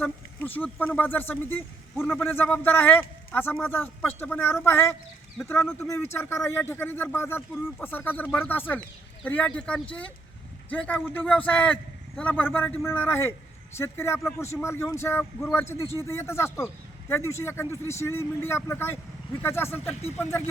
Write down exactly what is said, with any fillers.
कृषी उत्पन्न बाजार समिती पूर्णपणे जबाबदार आहे असा माझा स्पष्टपणे आरोप आहे। मित्रांनो, तुम्ही विचार करा, या ठिकाणी जर बाजार पूर्वीसारखा जर भरत असेल तर या ठिकाणचे जे काय उद्योग व्यवसाय आहेत त्याला भरभराटी मिळणार आहे। शेतकरी आपला कृषी माल घेऊन गुरुवारच्या दिवशी इथे येतच असतो, त्या दिवशी एखादी दुसरी शेळी मेंढी आपलं काय विकायचं असेल तर ती पण जर